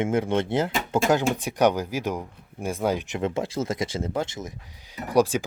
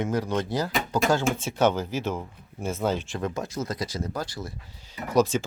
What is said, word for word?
Мирного дня. Покажемо цікаве відео. Не знаю, чи ви бачили таке, чи не бачили. Хлопці